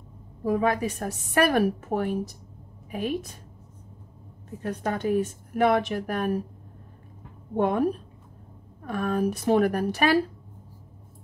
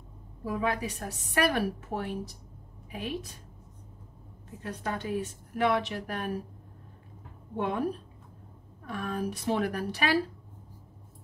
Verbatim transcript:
We'll write this as seven point eight because that is larger than one and smaller than ten.